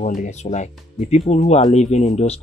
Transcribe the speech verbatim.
on the guys. So like the people who are living in those